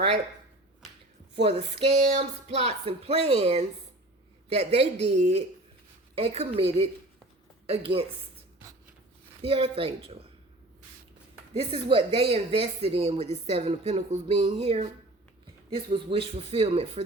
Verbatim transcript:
right? For the scams, plots, and plans that they did and committed against the Earth Angel. This is what they invested in with the Seven of Pentacles being here. This was wish fulfillment for